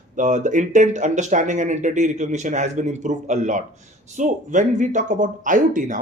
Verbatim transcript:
Uh, the intent understanding and entity recognition has been improved a lot. So when we talk about IoT now,